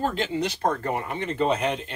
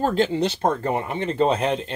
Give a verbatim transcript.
We're getting this part going. I'm going to go ahead